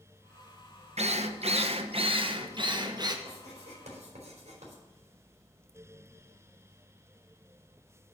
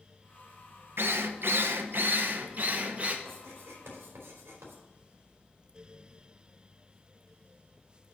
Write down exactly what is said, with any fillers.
(no speech)